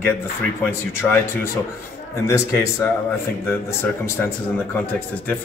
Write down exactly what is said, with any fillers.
get the three points you try to. So in this case, uh, I think the, the circumstances and the context is different.